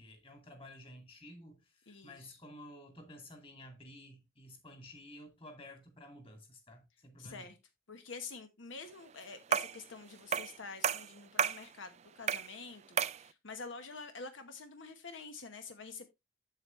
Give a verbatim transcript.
é um trabalho já antigo, mas Isso. como eu estou pensando em abrir e expandir, eu estou aberto para mudanças, tá? Sem problema nenhum. Certo. Porque, assim, mesmo é, essa questão de você estar expandindo para o mercado do casamento, mas a loja, ela, ela acaba sendo uma referência, né? Você vai receber